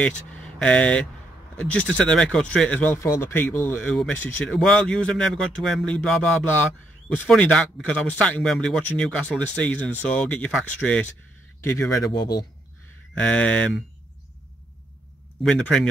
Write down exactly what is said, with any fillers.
Uh, just to set the record straight as well for all the people who were messaging, well, you have never got to Wembley, blah blah blah. It was funny that, because I was sat in Wembley watching Newcastle this season, so get your facts straight, give your red a wobble, um, win the Premier